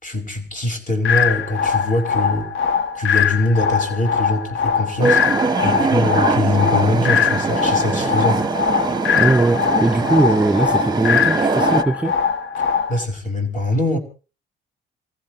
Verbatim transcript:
tu, tu kiffes tellement euh, quand tu vois que qu'il y a du monde à ta soirée, que les gens t'ont fait confiance, et puis euh, qu'ils viennent pas même bien, tu vois, c'est archi satisfaisant. Ouais, ouais. Et du coup, euh, là, ça fait combien de temps que tu fais ça à peu près? Là, ça fait même pas un an.